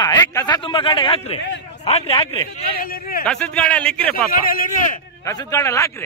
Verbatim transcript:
ಕಸ ತುಂಬಾ ಗಾಡಿಗೆ ಹಾಕ್ರಿ ಹಾಕ್ರಿ ಹಾಕ್ರಿ ಕಸದ ಗಾಡಿಯಲ್ಲಿ ಇಕ್ರಿ ಪಾಪ ಕಸದ ಗಾಡಿಯಲ್ಲಿ ಹಾಕ್ರಿ.